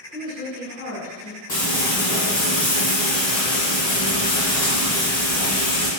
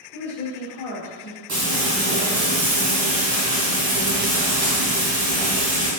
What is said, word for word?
It was really hard.